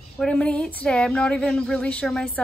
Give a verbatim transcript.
What I'm gonna eat today, I'm not even really sure myself.